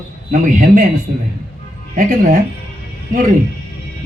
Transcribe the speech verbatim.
ನಮಗೆ ಹೆಮ್ಮೆ ಅನಿಸ್ತದೆ. ಯಾಕಂದ್ರೆ ನೋಡ್ರಿ,